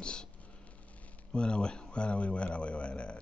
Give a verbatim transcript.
Where are we? Where are we? Where are we? Where are we?